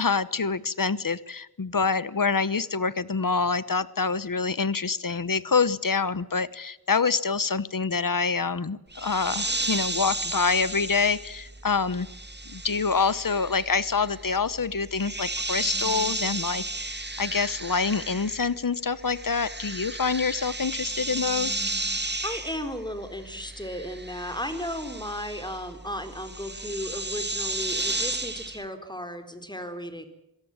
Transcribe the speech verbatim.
uh, too expensive. But when I used to work at the mall, I thought that was really interesting. They closed down, but that was still something that I, um, uh, you know, walked by every day. Um, do you also like? I saw that they also do things like crystals and like, I guess, lighting incense and stuff like that. Do you find yourself interested in those? I am a little interested in that. I know my um, aunt and uncle who originally introduced me to tarot cards and tarot reading.